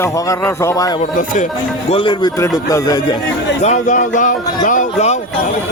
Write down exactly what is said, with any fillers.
হকাররা সবাই পড়তেছে গলির ভিতরে ঢুকতেছে। যাও যাও যাও যাও যাও